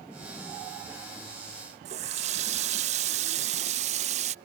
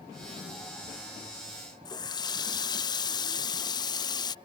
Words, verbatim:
(no speech)